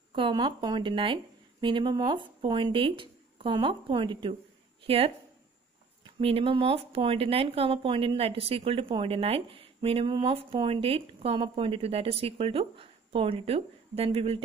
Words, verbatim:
comma zero point nine, minimum of zero point eight, comma zero point two. Here minimum of zero point nine, comma zero point nine, that is equal to zero point nine, minimum of zero point eight, comma zero point two, that is equal to zero point two. Then we will take